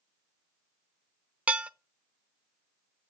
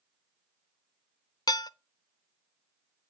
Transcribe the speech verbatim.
(no speech)